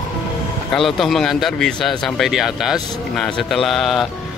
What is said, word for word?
Kalau toh mengantar bisa sampai di atas. Nah, setelah